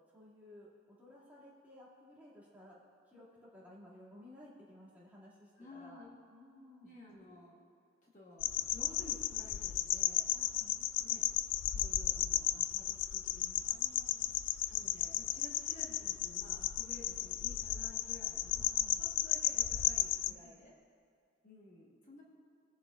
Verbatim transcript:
そういう踊らされてアップグレードした記憶とかが今よみがえってきましたね、話してたら。ね、あのちょっと上手に作られていて、ね、そういうあのサブスクっていうのがなので、知らず知らずに、まあ、アップグレードしてもいいかなぐらい、ちょっとだけお高いぐらいで、うん、そんな